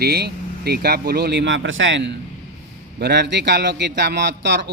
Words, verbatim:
di tiga puluh lima persen. Berarti kalau kita motor